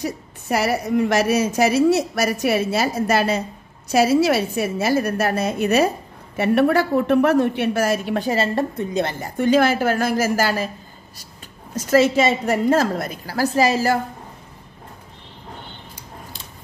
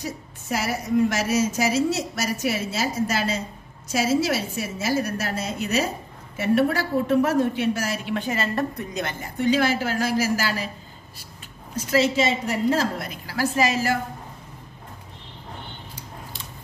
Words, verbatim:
ചരിഞ്ഞ് വരച്ചു കഴിഞ്ഞാൽ എന്താണ്? ചരിഞ്ഞ് വരച്ചു കഴിഞ്ഞാൽ ഇതെന്താണ്? ഇത് രണ്ടും കൂടെ കൂട്ടുമ്പോൾ നൂറ്റി എൺപതായിരിക്കും. പക്ഷെ രണ്ടും തുല്യമല്ല. തുല്യമായിട്ട് വരണമെങ്കിൽ എന്താണ്? സ്ട്രെയിറ്റ് ആയിട്ട് തന്നെ നമ്മൾ വരയ്ക്കണം. മനസ്സിലായല്ലോ?